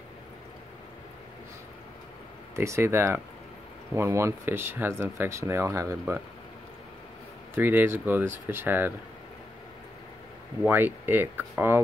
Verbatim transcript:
They say that when one fish has the infection, they all have it, but three days ago this fish had white ick all